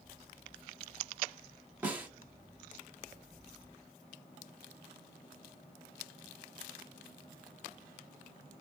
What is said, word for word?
(no speech)